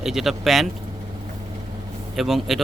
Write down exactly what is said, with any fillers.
এই যেটা প্যান্ট এবং এটা